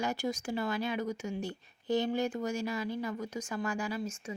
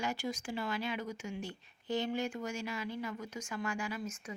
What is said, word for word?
అలా చూస్తున్నావు అని అడుగుతుంది. ఏం లేదు వదినా అని నవ్వుతూ సమాధానం ఇస్తుంది.